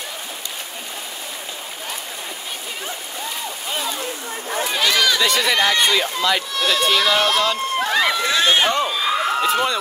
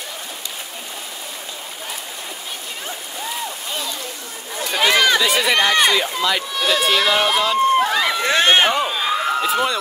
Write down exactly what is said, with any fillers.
This isn't actually my the team that I was on. But, oh, it's more than